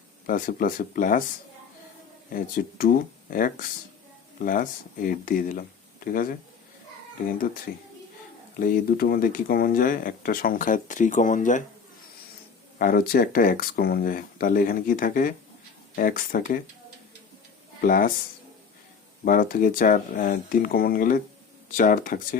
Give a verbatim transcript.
প্লাসে প্লাসে প্লাস হচ্ছে টু এক্স প্লাস এইট দিয়ে দিলাম, ঠিক আছে, এটা কিন্তু থ্রি। তাহলে এই দুটোর মধ্যে কি কমন যায়, একটা সংখ্যা থ্রি কমন যায় আর হচ্ছে একটা এক্স কমন যায়। তাহলে এখানে কি থাকে, এক্স থাকে প্লাস বারো থেকে চার তিন কমন গেলে চার থাকছে,